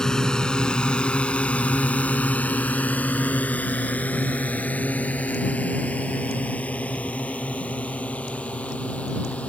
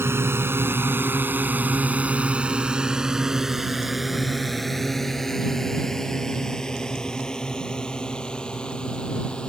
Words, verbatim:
(no speech)